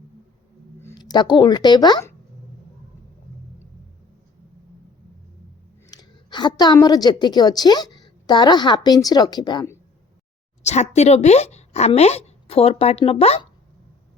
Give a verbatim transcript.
তাকু উল্টেଇବା। ହାତ ଆମର ଯେତିକି ଅଛି ତାର ହାଫ ଇଞ୍ଚ ରଖିବା। ଛାତିର ବି ଆମେ ଫୋର ପାର୍ଟ ନେବା।